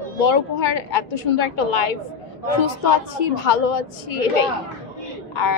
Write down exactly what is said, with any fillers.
বড় উপহার এত সুন্দর একটা লাইফ, সুস্থ আছি, ভালো আছি, এটাই। আর